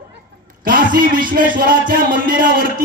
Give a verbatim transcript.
Kashi विश्वेश्वराच्या मंदिरावरती